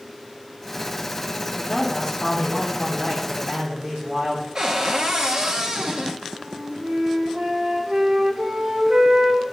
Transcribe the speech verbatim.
That was probably one fun night for the band of these wild...